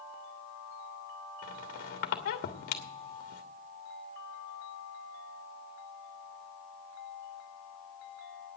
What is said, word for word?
(no speech)